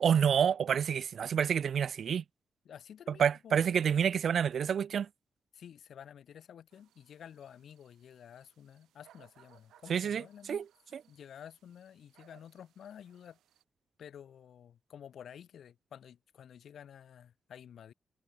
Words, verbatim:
O no, o parece que sí, no, así parece que termina así. Así Pa- termina, pa- po. parece que termina que se van a meter esa cuestión. Sí, se van a meter esa cuestión y llegan los amigos, y llega Asuna, Asuna se llama, ¿no? ¿Cómo Sí, se sí, llamaba sí, el amigo? sí, sí. Llega Asuna y llegan otros más a ayudar, pero como por ahí quedé, cuando, cuando llegan a, a invadir.